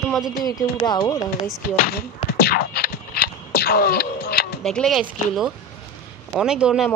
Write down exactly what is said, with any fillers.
मजाले यो कुरा हो र गाइस কি হবে দেখলে গাইস কি হলো অনেক ধরনের